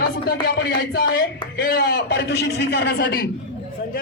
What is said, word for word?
सुद्धा की आपण यायचं आहे हे पारितोषिक स्वीकारण्यासाठी।